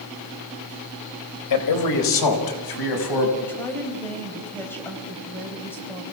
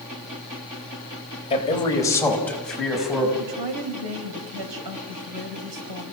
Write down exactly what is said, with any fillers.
At every assault, three or four...